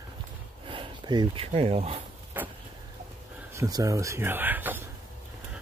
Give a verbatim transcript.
paved trail since I was here last.